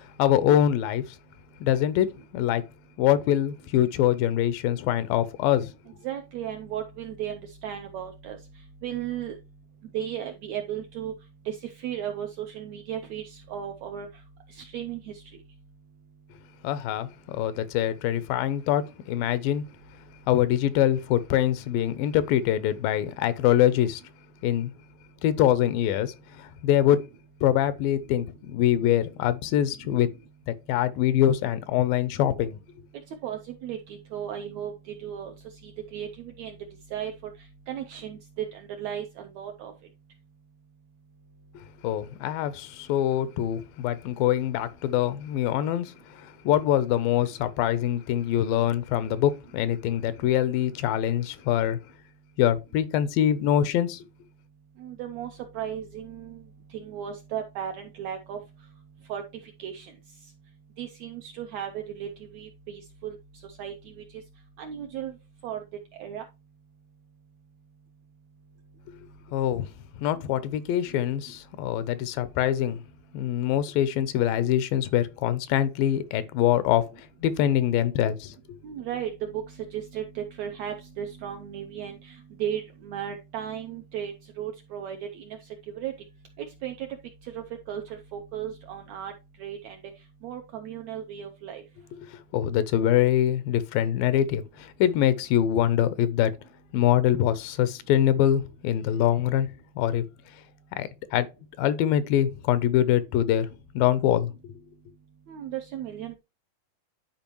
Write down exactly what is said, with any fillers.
our own lives, doesn't it? Like, what will future generations find of us? Exactly, and what will they understand about us? Will they uh, be able to decipher our social media feeds of our streaming history? Aha, oh, that's a terrifying thought. Imagine our digital footprints being interpreted by archaeologists in three thousand years. They would probably think we were obsessed with the cat videos and online shopping. It's a possibility, though I hope they do also see the creativity and the desire for connections that underlies a lot of it. Oh, I have so too. But going back to the Mionans, what was the most surprising thing you learned from the book? Anything that really challenged for your preconceived notions? Mm, The most surprising thing was the apparent lack of fortifications. They seems to have a relatively peaceful society, which is unusual for that era. Oh, not fortifications. Oh, that is surprising. Mm, Most Asian civilizations were constantly at war of defending themselves. Mm, Right, the book suggested that perhaps the strong navy and their maritime trade routes provided enough security. It's painted a picture of a culture focused on art, trade, and a more communal way of life. Oh, that's a very different narrative. It makes you wonder if that model was sustainable in the long run or if it it ultimately contributed to their downfall. Hmm, that's a million